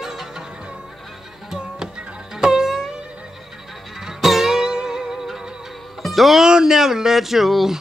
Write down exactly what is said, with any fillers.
Don't never let you